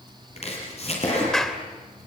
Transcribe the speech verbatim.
(no speech)